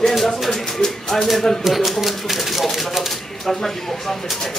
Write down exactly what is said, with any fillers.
Det enda som är viktigt, nej, det är väldigt bra, jag kommer inte funka tillbaka, för att man blir boxan med